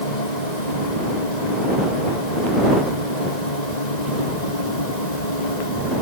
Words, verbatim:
(no speech)